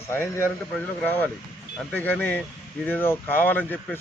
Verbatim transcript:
సాయం చేయాలంటే ప్రజలకు రావాలి, అంతేగాని ఇదేదో కావాలని చెప్పేసి